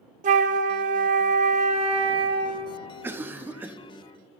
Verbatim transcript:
(no speech)